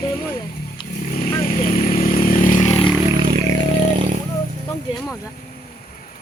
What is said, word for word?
เจอหมดเลยห้างเก็บต้องเจอหมดละ